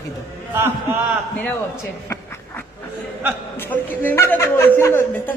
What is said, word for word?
Ah, ah. Mira vos, che. Porque me mira como diciendo, me están